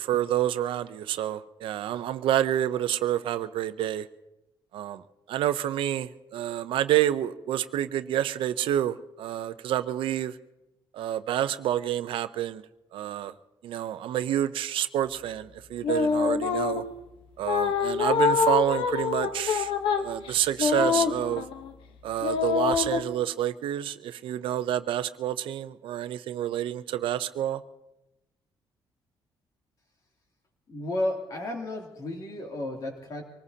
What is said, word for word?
for those around you. So yeah, I'm, I'm glad you're able to sort of have a great day. Um, I know for me, uh, my day w- was pretty good yesterday too, because I believe a basketball game happened. Uh, you know, I'm a huge sports fan. If you didn't already know, um, and I've been following pretty much uh, the success of uh, the Los Angeles Lakers. If you know that basketball team or anything relating to basketball. Well, I am not really uh, that kind